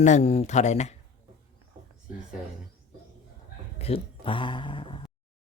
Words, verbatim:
หนึ่งเท่าไรนะสี่แสนคือป้า